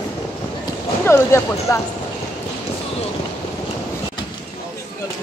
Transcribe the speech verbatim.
You don't know there for last.